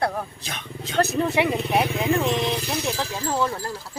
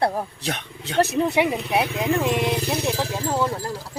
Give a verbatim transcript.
tờ. Dạ, dạ. Có xin nó sáng gần trẻ trẻ nó nghe sáng trẻ có trẻ nó luôn năng lực.